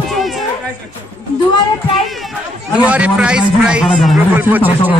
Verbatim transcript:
দুয়ারে প্রাইজ দুয়ারে prize prize প্রকল্প চলছে।